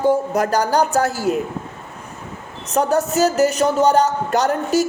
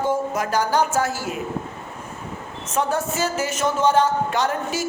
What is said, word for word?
को बढ़ाना चाहिए। सदस्य देशों द्वारा गारंटी